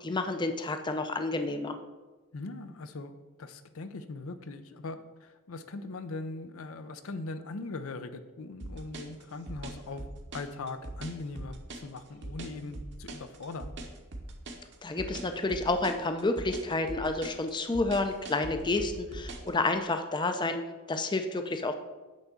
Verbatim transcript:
Die machen den Tag dann auch angenehmer. Ja, also das denke ich mir wirklich. Aber was könnte man denn, äh, was könnten denn Angehörige tun, um den Krankenhausalltag angenehmer zu machen, ohne eben zu überfordern? Da gibt es natürlich auch ein paar Möglichkeiten, also schon zuhören, kleine Gesten oder einfach da sein. Das hilft wirklich auch